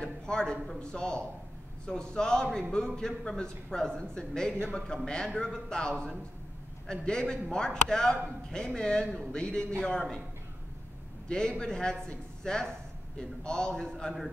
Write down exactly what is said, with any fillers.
departed from Saul. So Saul removed him from his presence and made him a commander of a thousand. And David marched out and came in leading the army. David had success in all his undertakings.